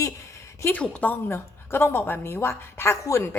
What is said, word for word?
ที่ถูกต้องเนอะก็ต้องบอกแบบนี้ว่าถ้าคุณ